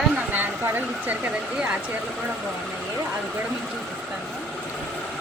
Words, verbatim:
నా మేనకోడలు ఇచ్చారు కదండి, ఆ చీరలు కూడా బాగున్నాయి, అవి కూడా మీకు చూపిస్తాను.